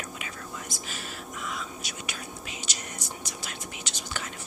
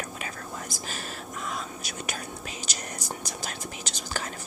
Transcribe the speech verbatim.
or whatever it was. Um, she would turn the pages, and sometimes the pages would kind of